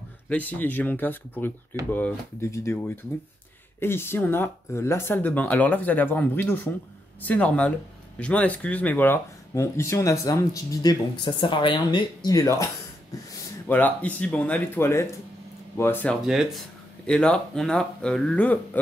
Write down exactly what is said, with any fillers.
Là ici j'ai mon casque pour écouter bah, des vidéos et tout. Et ici on a euh, la salle de bain. Alors là vous allez avoir un bruit de fond, c'est normal. Je m'en excuse mais voilà. Bon ici on a un petit bidet, bon ça sert à rien mais il est là. Voilà, ici bon, on a les toilettes, bon, serviettes. Et là on a euh, le... Euh,